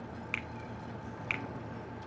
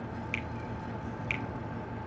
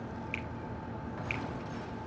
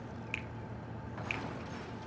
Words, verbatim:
(no speech)